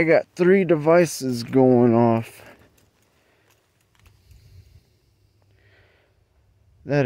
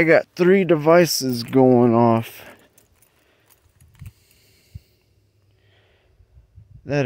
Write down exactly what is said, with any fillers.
I got three devices going off.